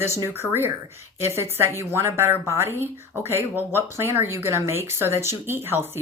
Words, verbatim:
this new career. If it's that you want a better body, okay, well, what plan are you going to make so that you eat healthy?